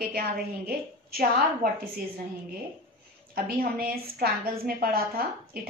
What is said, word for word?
के क्या रहेंगे, चार वर्टिसेस रहेंगे। अभी हमने ट्रायंगल्स में पढ़ा था, इट